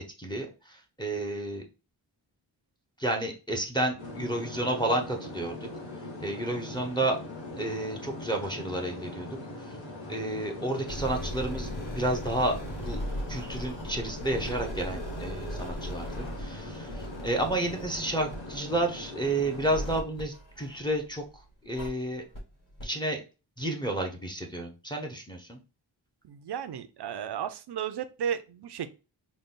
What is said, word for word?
etkili. Eee, yani eskiden Eurovision'a falan katılıyorduk. Eee, Eurovision'da eee, çok güzel başarılar elde ediyorduk. Eee, oradaki sanatçılarımız biraz daha bu kültürün içerisinde yaşayarak gelen eee, sanatçılardı. Eee, ama yeni nesil şarkıcılar eee, biraz daha bu ne- kültüre çok eee, içine girmiyorlar gibi hissediyorum. Sen ne düşünüyorsun? Yani e, aslında özetle bu şekilde